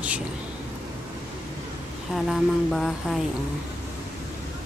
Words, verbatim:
Halamang bahay, oh.